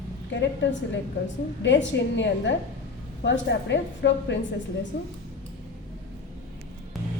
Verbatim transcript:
Character select કરશું. Dash ઇનની અંદર first આપણે ફ્રોક પ્રિન્સેસ લેશું.